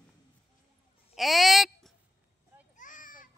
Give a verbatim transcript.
एक